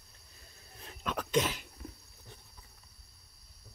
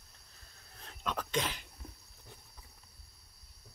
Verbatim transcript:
Oke.